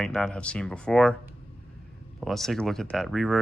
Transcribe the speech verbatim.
might not have seen before. But let's take a look at that reverse.